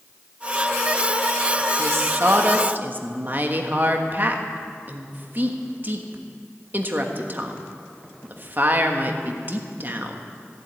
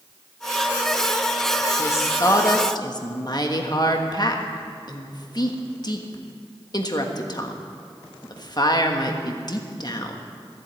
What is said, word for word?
This sawdust is mighty hard packed and feet deep, interrupted Tom. The fire might be deep down.